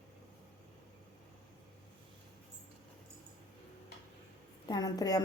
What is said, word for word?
त्यानंतर या